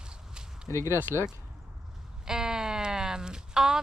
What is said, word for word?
Är det gräslök? Eh, ja,